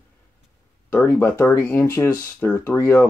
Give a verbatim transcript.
thirty by thirty inches. There are three of